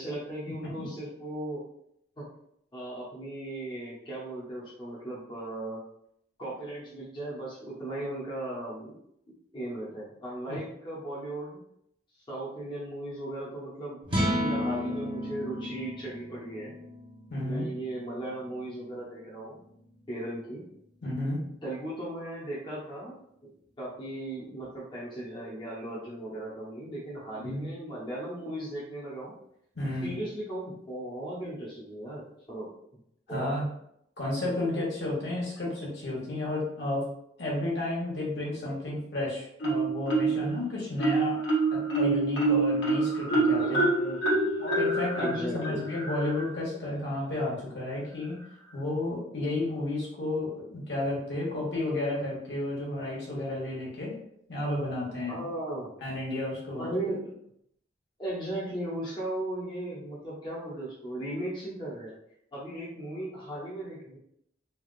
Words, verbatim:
ऐसा लगता है कि उनको सिर्फ वो अ, अपनी क्या बोलते हैं उसको, मतलब कॉपीराइट्स बिक जाए, बस उतना ही उनका एम रहता है। Unlike Bollywood, south Indian movies वगैरह तो मतलब अभी हाल ही में मुझे रुचि चढ़ी पड़ी है। मैं हम्म। ये मलयालम मूवीज वगैरह देख रहा हूँ, केरल की। हम्म। तेलुगु तो मैं देखता था काफी, मतलब टाइम से, ये अल्लू अर्जुन वगैरह का मूवी, लेकिन हाल ही में मलयालम मूवीज देखने लगा हूँ। हम्म। सीरियसली कहूँ, बहुत इंटरेस्टिंग है यार, छोड़ो, बहुत। हाँ, कॉन्सेप्ट उनके अच्छे होते हैं, स्क्रिप्ट्स अच्छी होती हैं, और every time they bring something fresh. वो हमेशा ना कुछ नया और यूनिक और नई स्क्रिप्ट लेके आते हैं। और इनफैक्ट आप ये एग्जैक्टली। समझिए बॉलीवुड का स्तर कहाँ पे आ चुका है कि वो यही मूवीज को क्या करते हैं, कॉपी वगैरह करके वो जो राइट्स वगैरह ले लेके यहाँ पे बनाते हैं, हाँ, पैन इंडिया उसको वो अरे दिखाते एग्जैक्टली exactly, उसका वो ये मतलब क्या बोलते हैं उसको, रीमेक्स ही कर रहे हैं। अभी एक मूवी हाल ही में देखी,